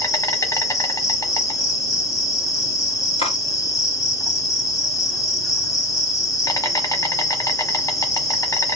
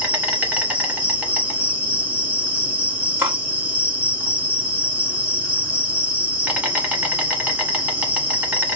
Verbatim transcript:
(no speech)